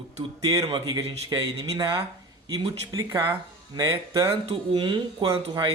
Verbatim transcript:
o termo aqui que a gente quer eliminar e multiplicar, né, tanto o um quanto raiz